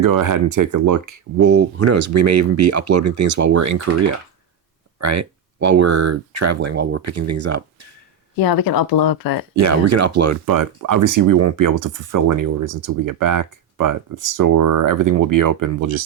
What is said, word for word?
go ahead and take a look. We'll, who knows, we may even be uploading things while we're in Korea, right? While we're traveling, while we're picking things up. Yeah, we can upload, but... Yeah, yeah, we can upload, but obviously we won't be able to fulfill any orders until we get back. But the store, everything will be open. We'll just